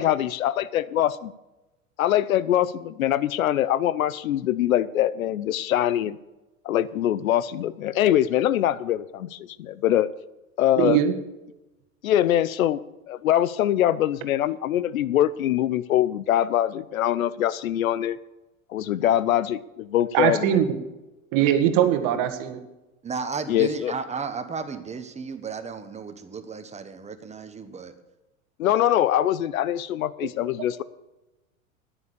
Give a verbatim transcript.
how they, I like that glossy. I like that glossy look, man. I be trying to, I want my shoes to be like that, man, just shiny, and I like the little glossy look, man. Anyways, man, let me not derail the conversation, man. But, uh, uh yeah, man, so what I was telling y'all brothers, man, I'm, I'm going to be working moving forward with God Logic, man. I don't know if y'all see me on there. I was with God Logic, with Vocab. I've seen, yeah, you told me about it. I seen it. Nah, I yeah, did. So, I, I, I probably did see you, but I don't know what you look like, so I didn't recognize you, but. No, no, no. I wasn't, I didn't show my face. I was just like,